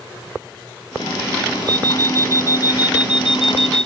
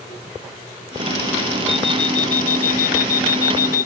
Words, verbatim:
(no speech)